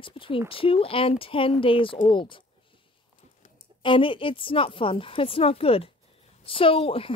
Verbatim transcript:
between two and ten days old. And it, it's not fun. It's not good. So